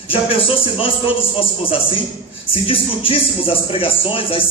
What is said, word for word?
Já pensou se nós todos fôssemos assim? Se discutíssemos as pregações, as